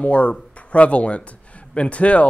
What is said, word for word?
more prevalent until